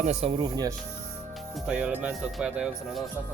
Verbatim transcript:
Są również tutaj elementy odpowiadające na nas.